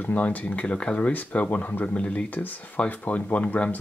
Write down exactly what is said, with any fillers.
nineteen kilocalories per one hundred milliliters, five point one grams